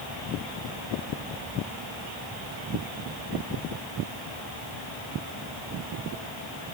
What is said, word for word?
(no speech)